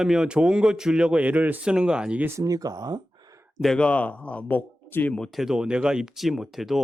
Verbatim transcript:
하면 좋은 것 주려고 애를 쓰는 거 아니겠습니까? 내가 먹지 못해도, 내가 입지 못해도